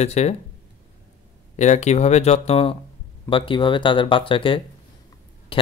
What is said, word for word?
হয়েছে এরা কিভাবে যত্ন বা কিভাবে তাদের বাচ্চাকে